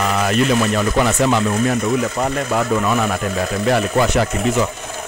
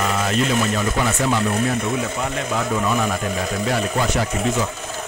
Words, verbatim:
Uh, yule mwenye alikuwa anasema ameumia ndo ule pale bado naona anatembea tembea, alikuwa ashakimbizwa